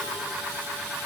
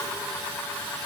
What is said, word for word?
(no speech)